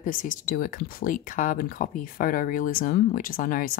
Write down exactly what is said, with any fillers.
purpose is to do a complete carbon copy photorealism, which, as I know, some